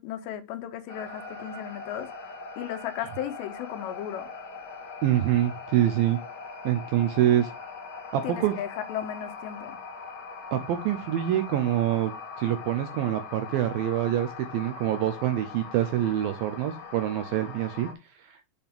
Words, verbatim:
no sé, pon tú que sí lo dejaste quince minutos y lo sacaste y se hizo como duro. Ujú, sí, sí, sí. Entonces, ¿a Tienes poco, que dejarlo menos tiempo. a poco influye como si lo pones como en la parte de arriba? Ya ves que tienen como dos bandejitas en los hornos. Bueno, no sé, el mío sí.